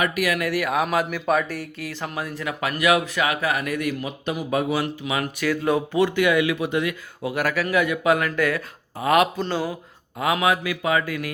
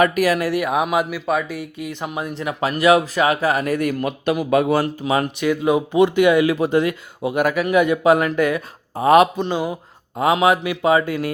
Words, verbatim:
Party అనేది ఆమ్ ఆద్మీ పార్టీకి సంబంధించిన పంజాబ్ శాఖ అనేది మొత్తము భగవంత్ మన చేతిలో పూర్తిగా వెళ్ళిపోతుంది. ఒక రకంగా చెప్పాలంటే ఆప్ను ఆమ్ ఆద్మీ పార్టీని